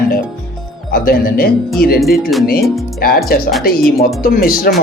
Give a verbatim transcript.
అర్థమైందండి. ఈ రెండింటిని యాడ్ చేస్తాం అంటే ఈ మొత్తం మిశ్రమం